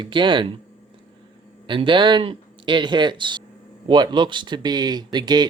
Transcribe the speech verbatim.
again, and then it hits what looks to be the gate